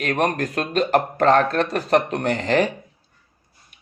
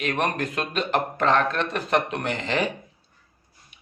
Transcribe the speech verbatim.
एवं विशुद्ध अप्राकृत सत्व में है,